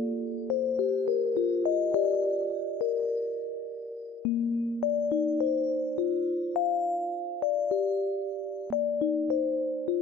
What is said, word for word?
(no speech)